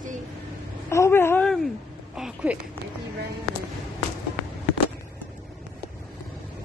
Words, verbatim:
Oh, we're home. Oh, quick.